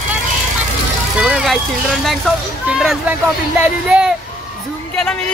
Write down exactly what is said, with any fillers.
Children bank of children's bank of India लिहिले zoom केला मी.